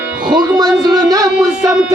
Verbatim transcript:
خوږ منزلونه مو سم